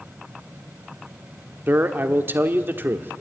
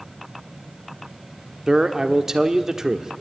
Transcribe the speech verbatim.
Sir, I will tell you the truth.